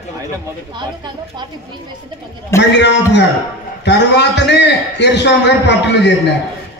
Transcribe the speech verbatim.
మల్లిరావు గారు తర్వాతనే ఈర్ష్వాం గారు పార్టీలో చేరినారు.